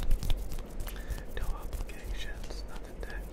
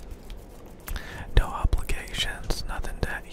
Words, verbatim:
No obligations, nothing that